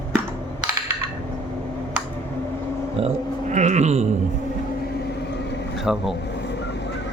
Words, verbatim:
ครับผม